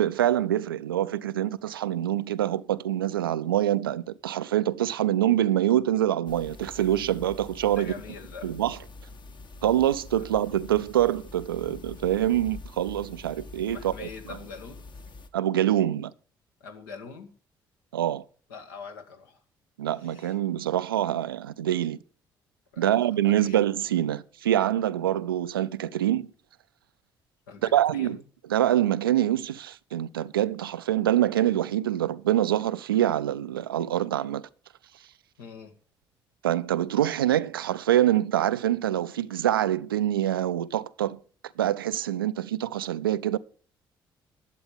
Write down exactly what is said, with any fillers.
فعلا بيفرق، اللي هو فكره ان انت تصحى من النوم كده هوبا تقوم نازل على المايه. انت انت أنت حرفيا انت بتصحى من النوم بالمايو تنزل على المايه تغسل وشك بقى وتاخد شاور ده جدا جميل في ده. البحر، تخلص تطلع تفطر تت- فاهم، تخلص مش عارف ايه تحفه. محمية ابو جالوم. ابو جالوم. ابو جالوم. اه لا اوعدك اروح. لا مكان بصراحه ه- هتدعي لي. ده آه، بالنسبه اكيد. لسينا. في عندك برضو سانت كاترين. ده سانت بقى كاترين. ده بقى المكان يا يوسف، انت بجد حرفيا ده المكان الوحيد اللي ربنا ظهر فيه على ال... على الارض عامه. امم فانت بتروح هناك حرفيا، انت عارف انت لو فيك زعل الدنيا وطاقتك بقى تحس ان انت في طاقه سلبيه كده،